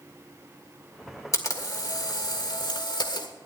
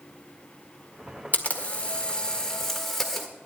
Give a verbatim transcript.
(no speech)